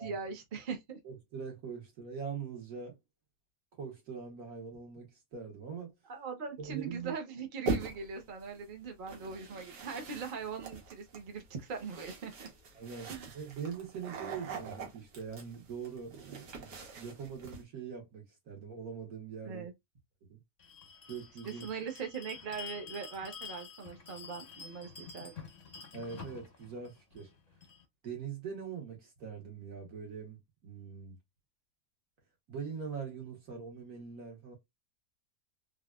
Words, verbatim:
Ya işte. Koştura koştura yalnızca koşturan bir hayvan olmak isterdim ama O da şimdi güzel bir fikir gibi geliyor sana öyle deyince ben de hoşuma gitti. Her türlü hayvanın içerisine girip çıksak mı böyle? yani benim de seninki olsun işte yani doğru yapamadığım bir şeyi yapmak isterdim. Olamadığım bir yerde Evet. isterdim. İşte Gökyüzü sınırlı seçenekler ve, ve verseler sanırsam ben bunları seçerdim. evet evet güzel fikir. Denizde ne olmak isterdim ya böyle hmm, balinalar, yunuslar, o memeliler falan.